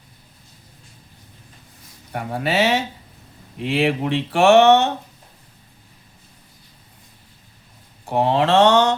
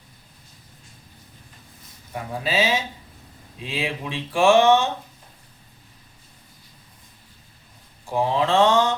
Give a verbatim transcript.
ତାମାନେ ଏ ଗୁଡ଼ିକ କ'ଣ